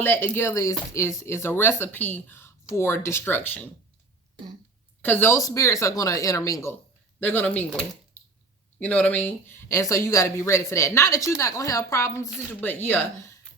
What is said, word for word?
that together is is is a recipe for destruction, because those spirits are going to intermingle. They're going to mingle. You know what I mean? And so you got to be ready for that. Not that you're not going to have problems, but yeah, mm-hmm.